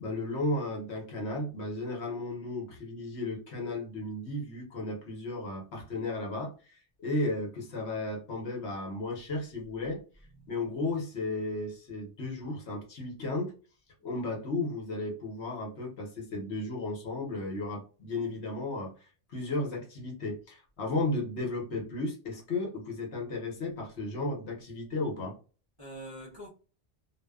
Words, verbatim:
Bah, le long euh, d'un canal, bah, généralement, nous, on privilégie le canal de Midi vu qu'on a plusieurs euh, partenaires là-bas et euh, que ça va tomber bah, moins cher si vous voulez. Mais en gros, c'est c'est deux jours, c'est un petit week-end en bateau où vous allez pouvoir un peu passer ces deux jours ensemble. Il y aura bien évidemment euh, plusieurs activités. Avant de développer plus, est-ce que vous êtes intéressé par ce genre d'activité ou pas? Euh,